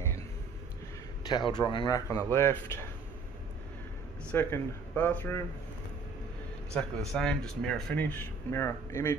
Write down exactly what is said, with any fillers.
And towel drying rack on the left. Second bathroom, exactly the same, just mirror finish, mirror image.